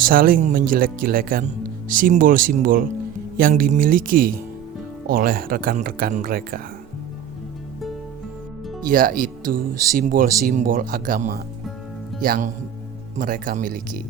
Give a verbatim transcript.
saling menjelek-jelekan simbol-simbol yang dimiliki oleh rekan-rekan mereka, yaitu simbol-simbol agama yang mereka miliki.